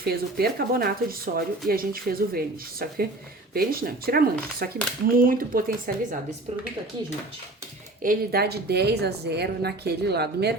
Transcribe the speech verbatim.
fez o percarbonato de sódio e a gente fez o Vanish. Só que, Vanish não, tira-mancha. Só que muito potencializado. Esse produto aqui, gente, ele dá de dez a zero naquele lá do mercado.